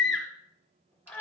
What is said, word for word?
(no speech)